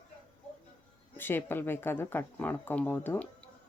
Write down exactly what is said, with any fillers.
ಶೇಪಲ್ಲಿ ಬೇಕಾದರೂ ಕಟ್ ಮಾಡ್ಕೊಬೋದು.